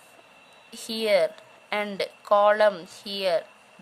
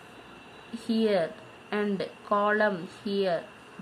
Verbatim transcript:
here and column here.